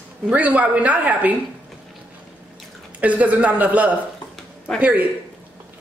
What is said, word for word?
The reason why we're not happy is because there's not enough love. Period.